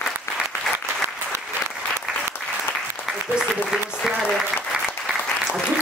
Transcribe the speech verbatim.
E questo per dimostrare a tutti